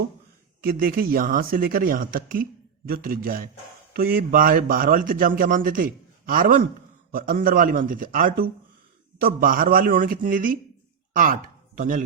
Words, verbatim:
कि देखिए यहाँ से लेकर यहाँ तक की जो त्रिज्या है, तो ये बाहर बाहर वाली त्रिज्या हम क्या मानते थे आर वन और अंदर वाली मानते थे आर टू। तो बाहर वाली उन्होंने कितनी दे दी आठ, तो हमने